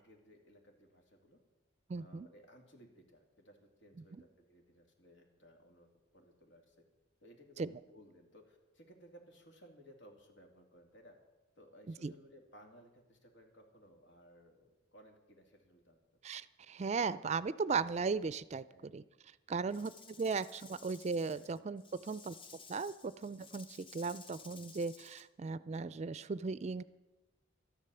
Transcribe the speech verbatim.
আগের যে এলাকার যে ভাষাগুলো হুম, আ হুম। মানে আঞ্চলিক যেটা, সেটা আসলে চেঞ্জ হয়ে যাচ্ছে ধীরে, ধীরে আসলে একটা অন্যরকম পর্যায়ে চলে আসছে। তো এটা কিন্তু আপনি সেটাই। বললেন। তো সেক্ষেত্রে যে আপনি সোশ্যাল মিডিয়া তো অবশ্যই ব্যবহার করেন, তাই না? তো এই জি। সোশ্যাল মিডিয়ায় বাংলা লেখার চেষ্টা করেন কখনো? আর করেন কিনা সেটা যদি জানতে চাচ্ছি। হ্যাঁ, আমি তো বাংলায় বেশি টাইপ হ্যাঁ, করি। কারণ হচ্ছে যে একসময় ওই যে যখন প্রথম কথা, প্রথম যখন শিখলাম তখন যে অ্যা আপনার শুধু ইং